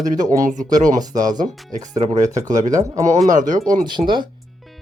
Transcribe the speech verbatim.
Bir de omuzlukları olması lazım. Ekstra buraya takılabilen. Ama onlar da yok. Onun dışında